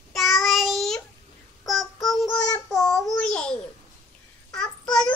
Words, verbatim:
തവളയും കൊക്കും കൂടെ പോവുകയും. അപ്പോൾ